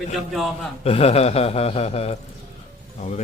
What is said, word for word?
เป็นยอมๆอ่ะเอาไป